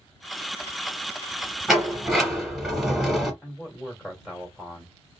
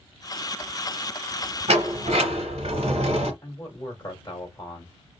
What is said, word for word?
And what work art thou upon?